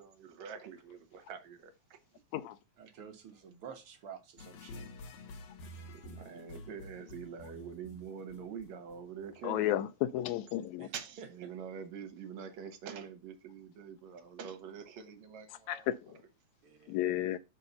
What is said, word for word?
Exactly what out here. I just do some Brussels sprouts or some shit. Man, that's Eli with him more than a week on over there. Oh yeah. Even though that bitch, even though I can't stand that bitch to this day, but I was over there killing like. Yeah.